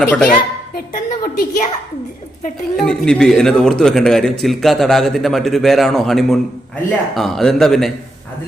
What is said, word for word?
നിബി എന്നത് ഓർത്തു വെക്കേണ്ട കാര്യം ചിൽക്ക തടാകത്തിന്റെ മറ്റൊരു പേരാണോ ഹണിമൂൺ? അല്ല. ആ അതെന്താ പിന്നെ?